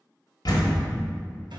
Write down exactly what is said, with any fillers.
(no speech)